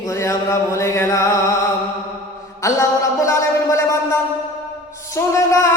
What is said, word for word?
করে আমরা বলে গেলাম। আল্লাহ রাব্বুল আলামিন বলে, বান্দা শোনো না।